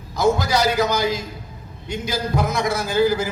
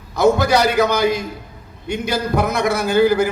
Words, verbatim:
ഔപചാരികമായി ഇന്ത്യൻ ഭരണഘടന നിലവിൽ വരും.